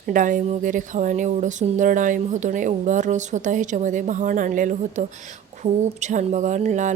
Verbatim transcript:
डाळिंब वगैरे खावाने एवढं सुंदर डाळिंब होतं ना, एवढा रस होता ह्याच्यामध्ये. भावानं आणलेलं होतं, खूप छान बघा, लाल